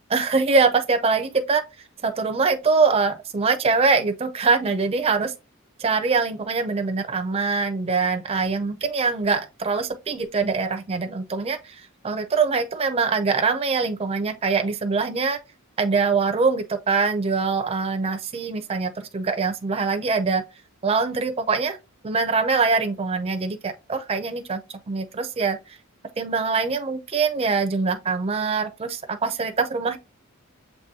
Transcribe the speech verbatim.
Iya pasti, apalagi kita satu rumah itu, eee, semua cewek gitu kan. Nah jadi harus cari yang lingkungannya bener-bener aman dan, eee, yang mungkin yang nggak terlalu sepi gitu ya daerahnya. Dan untungnya waktu itu rumah itu memang agak rame ya lingkungannya, kayak di sebelahnya ada warung gitu kan jual, eee, nasi misalnya, terus juga yang sebelahnya lagi ada laundry, pokoknya lumayan rame lah ya lingkungannya. Jadi kayak, "Oh kayaknya ini cocok nih." Terus ya pertimbangan lainnya mungkin ya jumlah kamar, terus, eee, fasilitas rumah